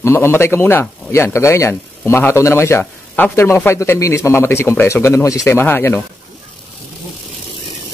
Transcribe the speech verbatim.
Mamatay ka muna. O, yan, kagaya yan. Humahataw na naman siya. After mga five to ten minutes, mamamatay si compressor. Ganun ho ang sistema ha. Yan o.